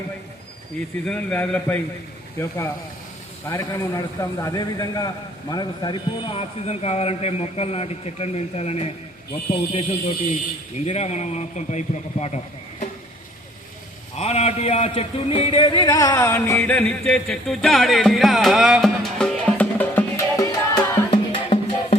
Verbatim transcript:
ఈ సీజనల్ వ్యాధులపై ఈ యొక్క కార్యక్రమం నడుస్తూ ఉంది. అదేవిధంగా మనకు సరిపోను ఆక్సిజన్ కావాలంటే మొక్కలు నాటి చెట్లను పెంచాలనే గొప్ప ఉద్దేశంతో ఇందిరా మన మహత్వంపై ఇప్పుడు ఒక పాట. ఆనాటి ఆ చెట్టు నీడేదిరా, నీడనిచ్చే చెట్టు జాడేదిరా,